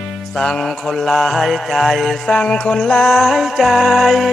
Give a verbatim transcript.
สั่งคนหลายใจสั่งคนหลายใจ